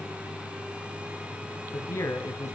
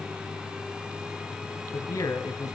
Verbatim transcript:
So here, if we